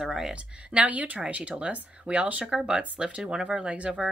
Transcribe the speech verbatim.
the riot. Now you try, she told us. We all shook our butts, lifted one of our legs over